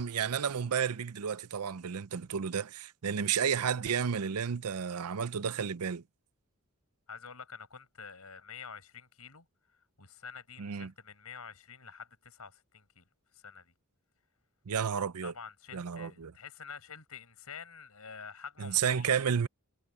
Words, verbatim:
يعني انا منبهر بيك دلوقتي طبعا باللي انت بتقوله ده، لان مش اي حد يعمل اللي انت عملته ده، خلي بالك. عايز اقول لك انا كنت آه، مية وعشرين كيلو، والسنة دي امم. نزلت من مية وعشرين لحد تسعة وستين كيلو في السنة دي. يا نهار ابيض. طبعا يا شلت، نهار ابيض. تحس ان انا شلت انسان آه، حجمه انسان متوسط. كامل.